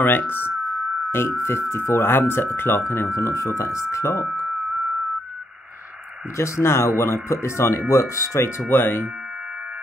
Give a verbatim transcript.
R X eight fifty-four. I haven't set the clock anyway, so I'm not sure if that's the clock. Just now when I put this on, it works straight away.